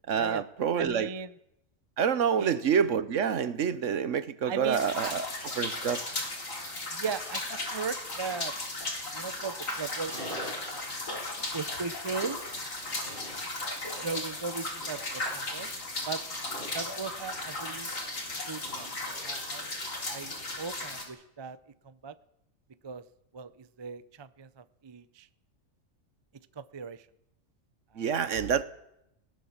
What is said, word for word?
Yeah, Uh, yeah. I probably like mean, I don't know the year, but yeah, indeed, the, Mexico I got a, mean, a, a super job. yeah, I have heard that most of the proposals, if they fail, they will not receive a percentage. But that was a, a really good one. I, I I often wish that it come back because well, it's the champions of each each confederation. Yeah, and Uh, that